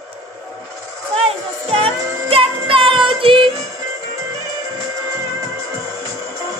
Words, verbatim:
Science of technology.